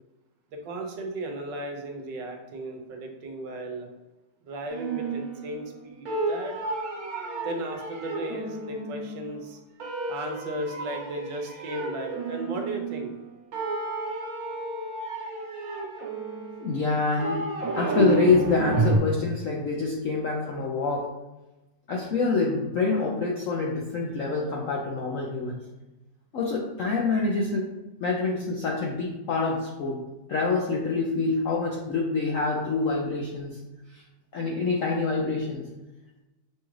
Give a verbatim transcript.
They're constantly analyzing, reacting, and predicting while driving with insane speed. That then after the race, they questions answers like they just came back. And what do you think? Yeah, and after the race, they answer questions like they just came back from a walk. I swear their brain operates on a different level compared to normal humans. Also, time manages management is such a deep part of the sport. Drivers literally feel how much grip they have through vibrations and any tiny vibrations.